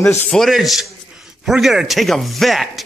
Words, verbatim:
This footage, we're gonna take a vet